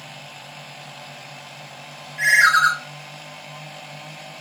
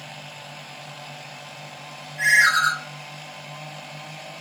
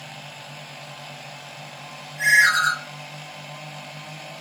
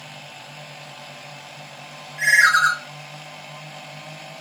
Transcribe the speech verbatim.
(no speech)